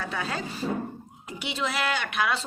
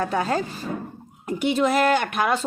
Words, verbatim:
आता है कि जो है अठारह सौ